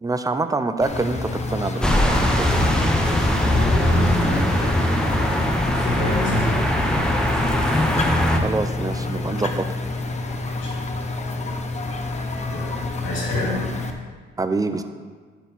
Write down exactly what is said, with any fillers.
ماشي، عامة أنا متأكد إن أنت تقتنع بالفكرة. خلاص ماشي، نبقى نظبطها. عايز حاجة؟ حبيبي.